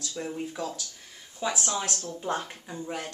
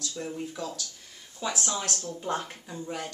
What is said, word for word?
where we've got quite sizable black and red